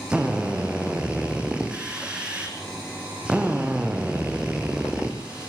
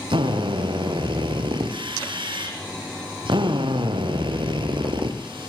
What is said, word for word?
(no speech)